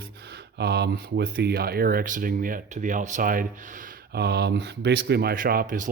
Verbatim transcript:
um, with the uh, air exiting the, to the outside. Um, basically, my shop is